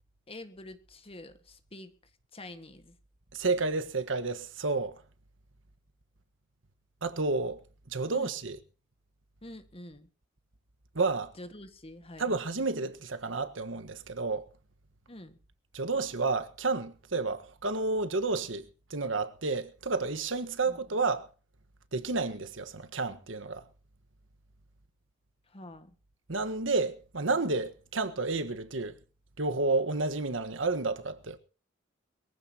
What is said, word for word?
able to speak Chinese. 正解です、正解です。そう。あと、助動詞うんうん。は、助動詞、は多分い。初めて出てきたかなって思うんですけど、うん。助動詞は can、例えば他の助動詞っていうのがあって、とかと一緒に使うことはできないんですよ、その can っていうのが。はなんで、まあ、なんで can と able っていう両方同じ意味なのにあるんだとかって